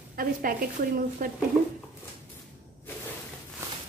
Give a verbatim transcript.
अब इस पैकेट को रिमूव करते हैं।